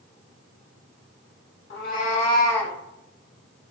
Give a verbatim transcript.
(no speech)